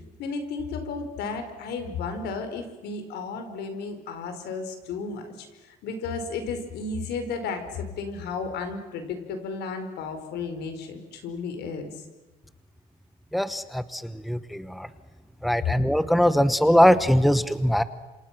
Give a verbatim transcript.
When I think about that, I wonder if we are blaming ourselves too much because it is easier than accepting how unpredictable and powerful nature truly is. Yes, absolutely you are. Right, and volcanoes and solar changes do matter.